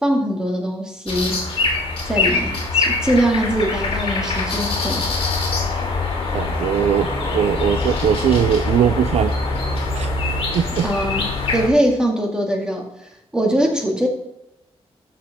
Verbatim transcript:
放很多的东西在里面，尽量让自己待到有时间后。我我我我我是无肉不欢。啊，也可以放多多的肉。我觉得煮这